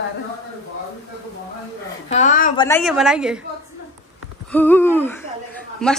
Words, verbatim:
हाँ बनाइए बनाइए। मस्त